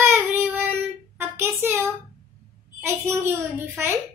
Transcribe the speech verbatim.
Hello everyone, आप कैसे हो? I think you will be fine.